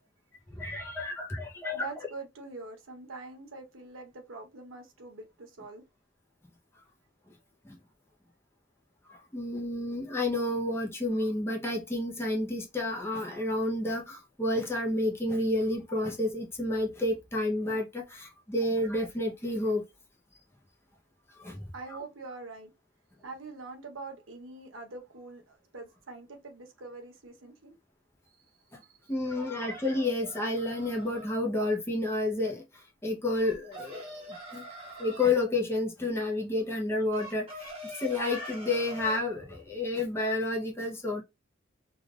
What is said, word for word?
That's good to hear. Sometimes I feel like the problem is too big to solve. Mm, I know what you mean, but I think scientists uh, uh, around the world are making really process. It might take time, but they definitely hope. I hope you are right. Have you learned about any other cool spe- scientific discoveries recently? Hmm, actually, yes, I learned about how dolphin has a eco echolocations to navigate underwater. It's like they have a biological soul.